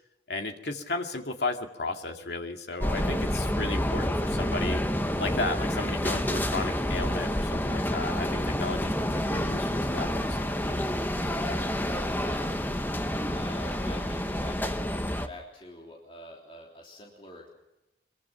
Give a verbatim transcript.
and it just kind of simplifies the process really. So I think it's really important for somebody like that, like somebody doing a chronic ailment or something like that. I think technology is really important in that way. Back to uh, a, a simpler